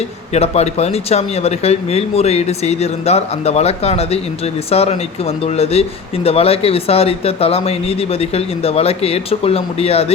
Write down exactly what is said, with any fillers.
எடப்பாடி பழனிசாமி அவர்கள் மேல்முறையீடு செய்திருந்தார். அந்த வழக்கானது இன்று விசாரணைக்கு வந்துள்ளது. இந்த வழக்கை விசாரித்த தலைமை நீதிபதிகள் இந்த வழக்கை ஏற்றுக்கொள்ள முடியாது,